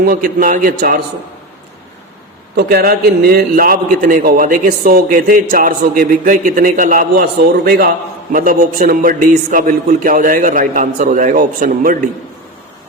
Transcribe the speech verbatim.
कितना आ गया चार सौ। तो कह रहा कि लाभ कितने का हुआ, देखिए सौ के थे चार सौ के बिक गए, कितने का लाभ हुआ सौ रुपए का, मतलब ऑप्शन नंबर डी इसका बिल्कुल क्या हो जाएगा राइट आंसर हो जाएगा ऑप्शन नंबर डी।